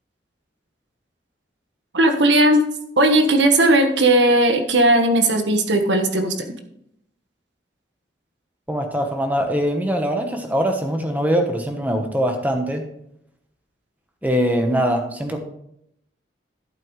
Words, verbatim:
Hola Julia, oye, quería saber qué, qué animes has visto y cuáles te gustan. ¿Cómo estás, Fernanda? Eh, mira, la verdad que hace- ahora hace mucho que no veo, pero siempre me gustó bastante. Eh, nada, siempre...